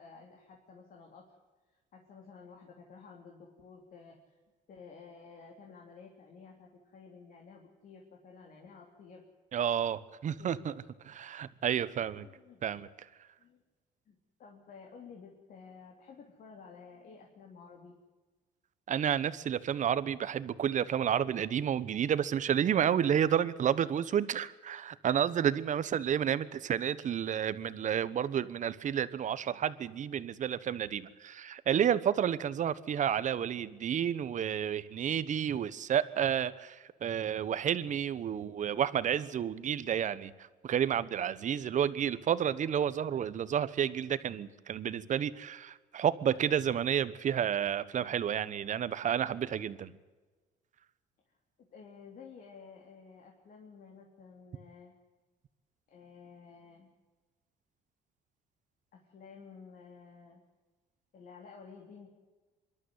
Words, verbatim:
حادثه مثلا قطر، حادثه مثلا واحده كانت رايحه عند الدكتور ت... ت... تعمل عمليه في عينيها، فتتخيل ان عينيها بتطير، ففعلا عينيها هتطير. اه. ايوه فاهمك فاهمك. طب قول لي، بت... بتحب تتفرج على ايه افلام عربي؟ انا عن نفسي الافلام العربي بحب كل الافلام العربي القديمه والجديده، بس مش القديمه قوي اللي هي درجه الابيض واسود. انا قصدي القديمه مثلا اللي هي من ايام التسعينات ل- من ال- برضه من ألفين ل ألفين وعشرة لحد دي، بالنسبه لي الافلام القديمه اللي هي الفتره اللي كان ظهر فيها علاء ولي الدين وهنيدي والسقا، آه، وحلمي و- واحمد عز والجيل ده يعني، وكريم عبد العزيز، اللي هو الجيل الفتره دي اللي هو ظهر اللي ظهر فيها الجيل ده، كان كان بالنسبه لي حقبه كده زمنيه فيها افلام حلوه يعني، انا بح انا حبيتها جدا. آه، زي آه، آه، افلام مثلا آه، آه، افلام آه، لعلاء ولي الدين.